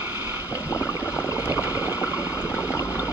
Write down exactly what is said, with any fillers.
(no speech)